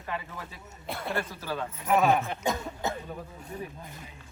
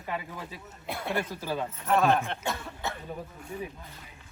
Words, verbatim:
कार्यक्रमाचे खरे सूत्रधार